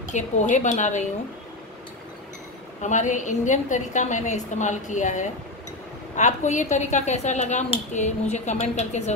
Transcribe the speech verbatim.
के पोहे बना रही हूँ। हमारे इंडियन तरीका मैंने इस्तेमाल किया है। आपको ये तरीका कैसा लगा मुझे मुझे कमेंट करके ज़रूर